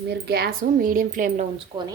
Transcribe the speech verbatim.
మీరు gas medium ఫ్లేమ్లో ఉంచుకొని